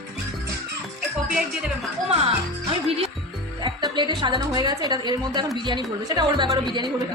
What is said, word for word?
Copyright দিয়ে দেবে মা। ও মা, আমি ভিডিও একটা প্লেটে সাজানো হয়ে গেছে, এটা এর মধ্যে এখন বিরিয়ানি পড়বে, সেটা ওর ব্যাপারও বিরিয়ানি পড়বে।